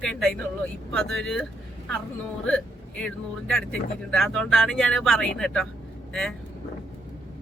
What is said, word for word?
ഒക്കെ ഉണ്ടായിരുന്നുള്ളൂ. ഇപ്പൊ അതൊരു അറുന്നൂറ് എഴുന്നൂറിന്റെ അടുത്തെത്തിയിട്ടുണ്ട്. അതുകൊണ്ടാണ് ഞാൻ പറയുന്നത് കേട്ടോ. ഏഹ്